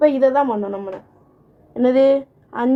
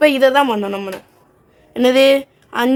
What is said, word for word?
இப்போ இதை தான் பண்ணணும் நம்ம. என்னது?